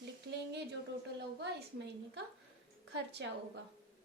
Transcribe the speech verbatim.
लिख लेंगे जो टोटल होगा इस महीने का खर्चा होगा।